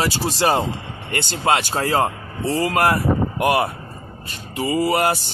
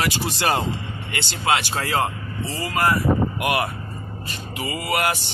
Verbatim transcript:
Cuzão, bem simpático aí, ó. Uma, ó, duas.